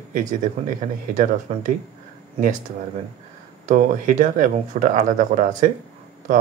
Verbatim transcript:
এই যে দেখুন এখানে হেডার অপশনটি নিয়ে আসতে পারবেন। তো হেডার এবং ফুটার আলাদা করা আছে।